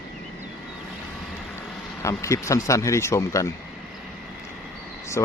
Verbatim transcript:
ทำคลิปสั้นๆให้ได้ชมกัน